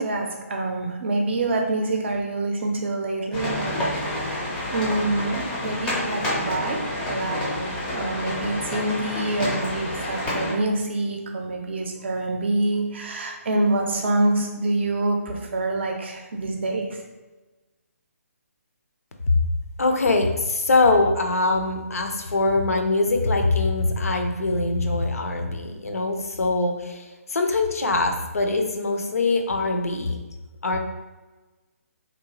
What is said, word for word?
to ask, um, maybe what music are you listening to lately? Mm, maybe like why? Like, or maybe it's indie, or maybe it's like music, or maybe it's R and B. And B. And what songs do you prefer like these days? Okay, so um, as for my music likings, I really enjoy R and B, you know, so sometimes jazz, but it's mostly R and B. R